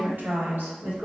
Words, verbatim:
tribes with